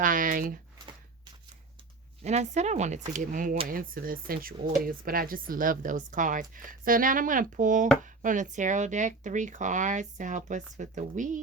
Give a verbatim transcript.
Bang. And I said I wanted to get more into the essential oils, but I just love those cards. So now I'm going to pull from the tarot deck three cards to help us with the week.